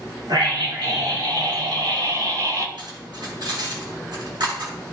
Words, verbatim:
(no speech)